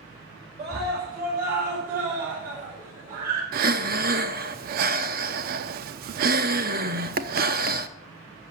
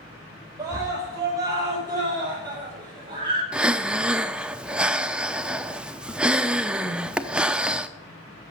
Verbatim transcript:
(no speech)